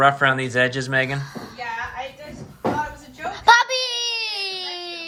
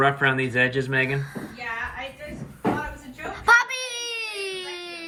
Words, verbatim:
Rough around these edges, Megan? Yeah, I just thought it was a joke. Bobby!